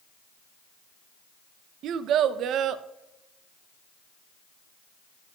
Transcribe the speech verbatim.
You go, girl.